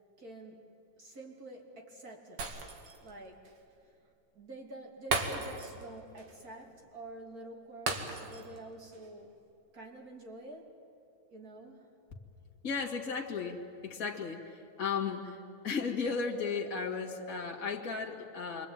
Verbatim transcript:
can simply accept it. Like they, do, they just don't accept our little quirks, but they also kind of enjoy it, you know? Yes, exactly, exactly. Um, the other day I was, uh, I got uh,